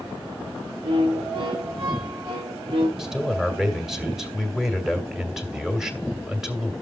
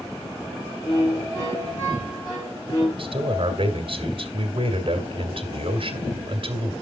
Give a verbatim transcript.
Still in our bathing suits, we waded out into the ocean until the